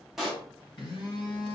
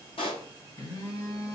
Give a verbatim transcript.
(no speech)